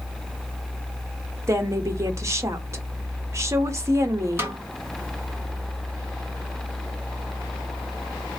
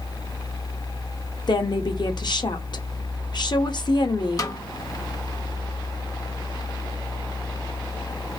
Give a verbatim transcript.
Then they began to shout, "Show us the enemy!"